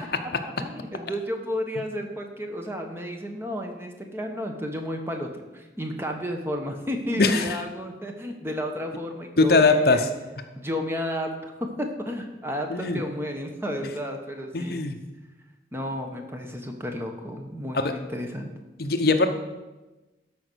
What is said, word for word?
Entonces yo podría hacer cualquier, o sea, me dicen, no, en este clan no, entonces yo me voy para el otro y cambio de forma y me hago de la otra forma. Y Tú te adaptas. Yo me adapto, adaptate o mueren, la verdad, pero sí. No, me parece súper loco, muy, muy interesante. Y, y aparte,